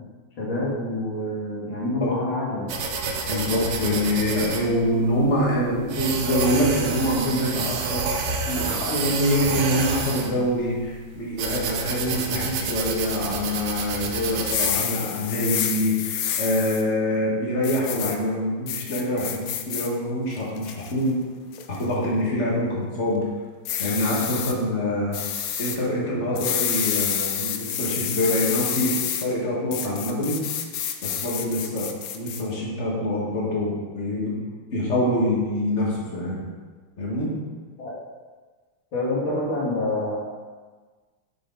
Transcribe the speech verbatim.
شباب وبيعملوا مع بعض عادي يعني. بالظبط، يعني وان هم يعني زي ما بقول لك ان هم عاوزين يتعصبوا عاوزين ياخدوا الدوري بيأكلوا شويه على على النادي، بيريحوا لعيبه مش لعيبه كتير، مش حاطين تحت ضغط ان في لعيبه ممكن تتصاب. يعني عارف مثلا انت انت النهارده في ماشي في في فرق ثلاث نقط عن مدريد، بس برضه لسه لسه ماشيين ثلاث نقط برضه، بيحاولوا ينافسوا، فاهم فاهمني؟ طب انت مثلا